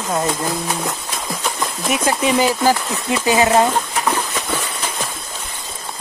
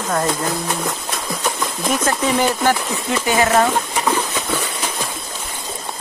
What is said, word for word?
देख सकते हैं मैं इतना स्पीड तैर रहा हूँ।